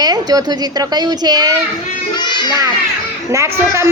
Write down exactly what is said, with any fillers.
ચોથું ચિત્ર કયું છે? નાક. નાક શું કામ